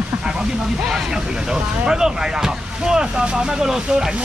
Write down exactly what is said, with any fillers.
大把見到啲大師有權人就快幫嚟啦！我啊十八蚊個老蘇嚟。